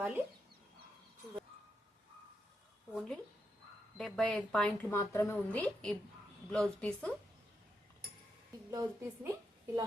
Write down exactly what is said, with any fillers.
Only డెబ్బై ఐదు పాయింట్లు మాత్రమే ఉంది ఈ బ్లౌజ్ పీసు. ఈ బ్లౌజ్ పీస్ని ఇలా